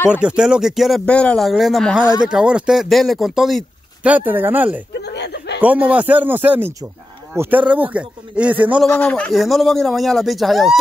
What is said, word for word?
Porque usted lo que quiere es ver a la Glenda mojada. Es de que ahora usted dele con todo y trate de ganarle. ¿Cómo va a ser? No sé, Mincho. Usted rebusque. Y si no lo van a, y si no lo van a ir a bañar las bichas allá.